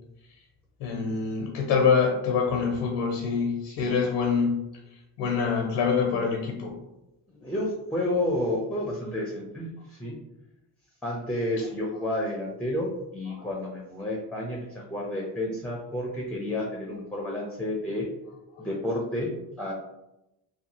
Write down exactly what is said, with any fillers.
En qué tal va, te va con el fútbol, si, si eres buen, buena clave para el equipo. Yo juego, juego bastante decente, sí. Antes yo jugaba de delantero y cuando me mudé a España empecé a jugar de defensa porque quería tener un mejor balance de deporte